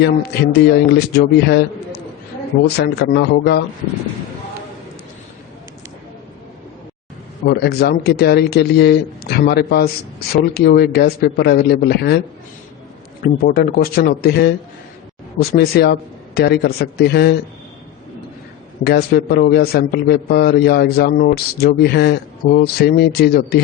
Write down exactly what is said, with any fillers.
हिंदी या इंग्लिश जो भी है वो सेंड करना होगा। और एग्ज़ाम की तैयारी के लिए हमारे पास सोल्व किए हुए गैस पेपर अवेलेबल हैं। इम्पोर्टेंट क्वेश्चन होते हैं, उसमें से आप तैयारी कर सकते हैं। गैस पेपर हो गया, सैम्पल पेपर या एग्ज़ाम नोट्स जो भी हैं वो सेम ही चीज़ होती है।